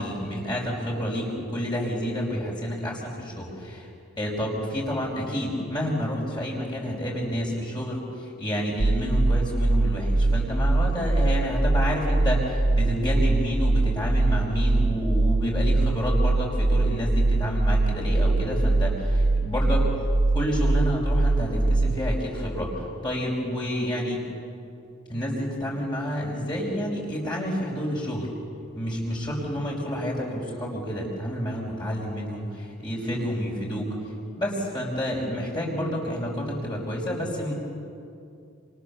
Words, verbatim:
من أقدم خبرة ليك وكل ده هيزيدك ويحسّنك أحسن في الشغل. آآ طب في طبعًا أكيد مهما رُحت في أي مكان هتقابل ناس في الشغل يعني منهم الكويس ومنهم الوِحِش، فأنت مع الوقت ه يعني هتبقى عارف أنت بتتجنب مين وبتتعامل مع مين، وبيبقى ليك خبرات برضك في دور الناس دي بتتعامل معاك كده ليه أو كده، فأنت برضك كل شغلانة هتروحها أنت هتكتسب فيها أكيد خبرة. طيب ويعني الناس دي تتعامل معاها إزاي؟ يعني اتعامل في حدود الشغل، مش مش شرط إن هم يدخلوا حياتك يبقوا صحاب وكده، اتعامل معاهم واتعلم منهم، يفيدهم يفيدوك، بس فأنت محتاج برضك علاقاتك تبقى كويسة بس م